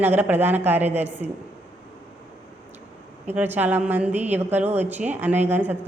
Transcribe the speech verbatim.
నగర ప్రధాన కార్యదర్శి. ఇక్కడ చాలామంది యువకులు వచ్చి అన్నయ్య గారిని సత్కరిస్తున్నారు.